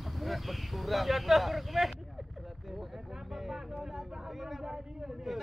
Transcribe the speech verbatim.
Berkurang. Jatuh berkurang.